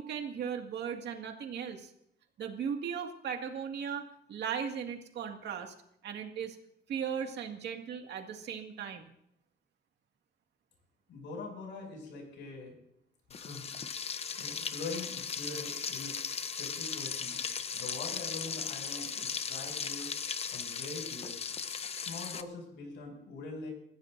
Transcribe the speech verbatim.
You can hear birds and nothing else. The beauty of Patagonia lies in its contrast, and it is fierce and gentle at the same time. Bora Bora is like a glowing jewel in its Pacific Ocean. The water around the island is bright blue and very clear. Small houses built on wooden lake